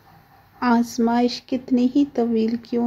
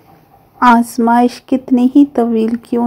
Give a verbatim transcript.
आजमाइश कितनी ही तवील क्यों